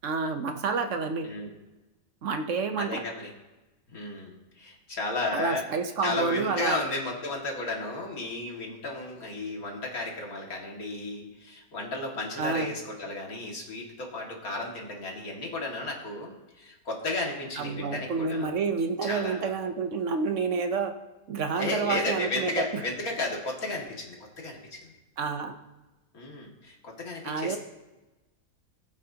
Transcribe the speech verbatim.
ఆ! మసాలా కదండీ! హ్మ్. మంటే మంట. అదేగా మరి. హ్మ్. చాలా, అలా స్పైస్ చాలా కాంట్రోలు అలా వింతగా ఉంది మొత్తం అంతా కూడాను. మీ వింటం ఈ వంట కార్యక్రమాలు కానియండి, ఈ వంటల్లో పంచదార ఆ! యేసుకుంటాలు గాని, ఈ స్వీట్‌తో పాటు కారం తినటం గాని, ఇయన్నీ కూడాను నాకు కొత్తగా అనిపించినియి అబ్బా! వినటానికి ఇప్పుడు మీరు కూడాను. మరీ వింతగా, చాలా. వింతగా అంటుంటే నన్ను నేనేదో గ్రహాంతర ఏహ్! వాసి లేదండి. వింతగా, అనుకునేటట్టు వింతగా కాదు. కొత్తగా అనిపించింది. కొత్తగా అనిపించింది. ఆ! హ్మ్. కొత్తగా అదే అనిపించేసింది.